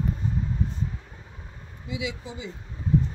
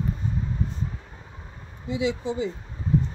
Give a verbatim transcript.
ये देखो भाई